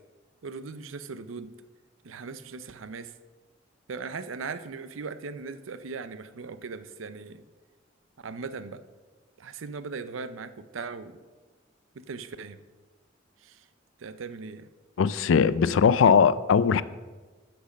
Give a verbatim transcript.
الردود مش نفس الردود، الحماس مش نفس الحماس. فاهم؟ انا حاسس، انا عارف ان بيبقى في وقت يعني الناس بتبقى فيه يعني مخنوقه وكده، بس يعني عامه بقى حسيت ان هو بدأ يتغير معاك وبتاع و... وانت مش فاهم انت هتعمل ايه. بص بصراحة أول